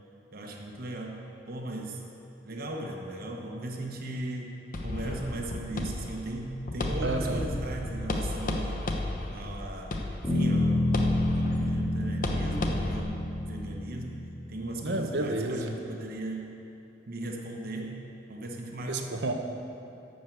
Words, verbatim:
Eu acho muito legal. Pô, mas legal, velho, legal. Vamos ver se a gente conversa mais sobre isso. Assim, tem, tem outras curiosidades em relação a, enfim, ao veganismo. Tem umas coisas é, mais que eu poderia me responder. Vamos ver se a gente mais. Responde.